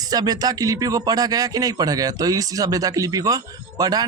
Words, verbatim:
सभ्यता की लिपि को पढ़ा गया कि नहीं पढ़ा गया? तो इस सभ्यता की लिपि को पढ़ा